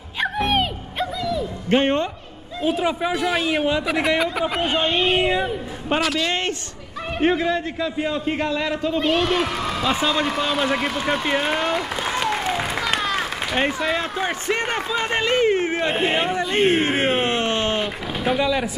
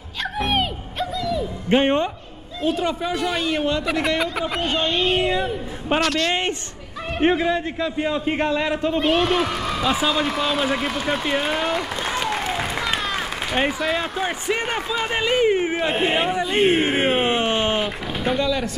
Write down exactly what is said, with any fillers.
Eu ganhei! Eu ganhei! Ganhou? O troféu joinha. O Anthony ganhou o troféu joinha. Parabéns! E o grande campeão aqui, galera, todo mundo. Uma salva de palmas aqui pro campeão. É isso aí, a torcida foi a Delívio aqui, é o Delívio. Então, galera,